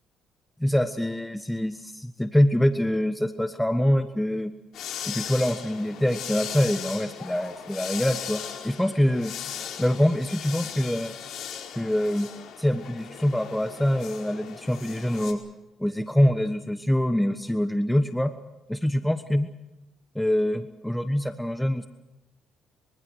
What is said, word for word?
C'est ça, c'est c'est- c'est le fait que en fait, euh, ça se passe rarement et que, et que toi là on se met une déterre, et cetera ça, et en vrai c'était la, c'était la régalade, tu vois. Et je pense que, bah, par exemple, est-ce que tu penses que, que euh, tu sais, il y a beaucoup de discussions par rapport à ça, euh, à l'addiction un peu des jeunes aux, aux écrans, aux réseaux sociaux, mais aussi aux jeux vidéo, tu vois. Est-ce que tu penses que euh, aujourd'hui certains jeunes